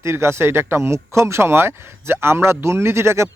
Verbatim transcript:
কাছে এটা একটা মুখ্যম সময় যে আমরা দুর্নীতিটাকে